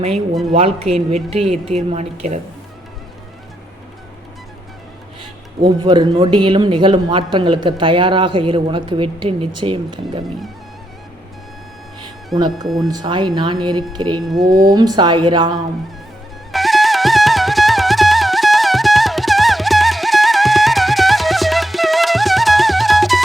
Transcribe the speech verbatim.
உன் வாழ்க்கையின் வெற்றியை தீர்மானிக்கிறது. ஒவ்வொரு நொடியிலும் நிகழும் மாற்றங்களுக்கு தயாராக இரு. உனக்கு வெற்றி நிச்சயம் தங்கமே. உனக்கு உன் சாய் நான் இருக்கிறேன். ஓம் சாய்ராம்.